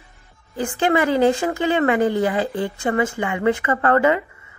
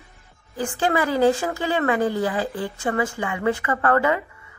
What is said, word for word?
इसके मैरिनेशन के लिए मैंने लिया है एक चम्मच लाल मिर्च का पाउडर,